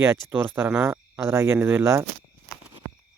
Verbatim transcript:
ಹಚ್ಚಿ ತೋರಿಸ್ತಾರಣ. ಅದ್ರಾಗ ಏನಿದು ಇಲ್ಲ.